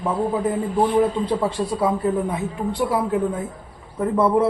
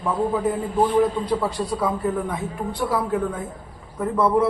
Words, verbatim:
बाबू पाटील यांनी दोन वेळा तुमच्या पक्षाचं काम केलं नाही, तुमचं काम केलं नाही, तरी बाबूराव